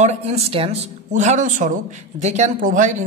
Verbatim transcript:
For instance, উদাহরণস্বরূপ, they can provide